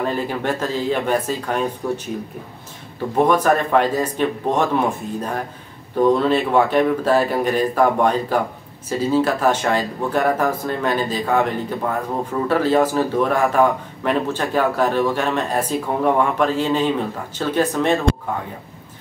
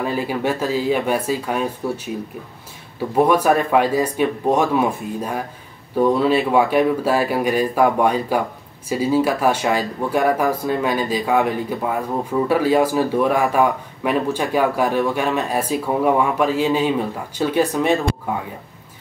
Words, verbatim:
लेकिन बेहतर यही है वैसे ही खाएं इसको छील के। तो बहुत सारे फ़ायदे हैं इसके, बहुत मुफीद है। तो उन्होंने एक वाक़या भी बताया कि अंग्रेज़ था बाहर का, सिडनी का था शायद, वो कह रहा था उसने मैंने देखा हवेली के पास वो फ्रूटर लिया, उसने धो रहा था, मैंने पूछा क्या कर रहे हो, वो कह रहा मैं ऐसे ही खाऊंगा, वहाँ पर ये नहीं मिलता, छिलके समेत वो खा गया।